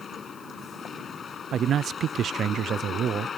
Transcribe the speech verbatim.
I do not speak to strangers as a rule.